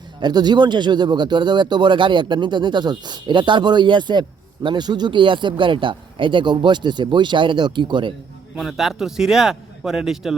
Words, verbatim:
এর তো জীবন শেষ হয়ে যাবো। তোরা তো এত বড় গাড়ি একটা নিতে নিতেছ, এটা তারপরে ইএসএফ মানে সুজুকি ইএসএফ গাড়িটা, এই দেখো বসতেছে বইসা, এটা দেখো কি করে, মানে তার তোর সিরিয়া পরে ডিজিটাল